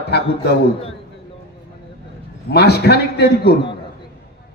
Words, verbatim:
ঠাকুরদা বলতো মাসখানিক দেরি করুন।